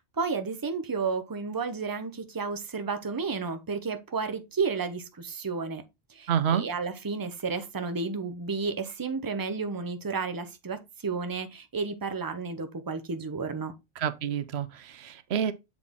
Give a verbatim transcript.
Poi, ad esempio, coinvolgere anche chi ha osservato meno, perché può arricchire la discussione. E Ah-ah. alla fine, se restano dei dubbi, è sempre meglio monitorare la situazione e riparlarne dopo qualche giorno. Capito. E